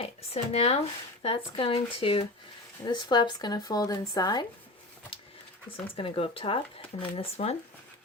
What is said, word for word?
Okay, so now that's going to, and this flap's going to fold inside. This one's going to go up top, and then this one